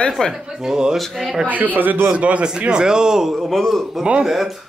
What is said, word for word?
Aí, pai? Bom, lógico. Partiu fazer duas doses aqui, ó. Se quiser, eu, eu mando, mando direto.